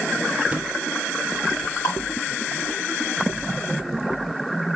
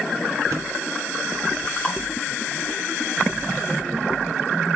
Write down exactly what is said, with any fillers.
(no speech)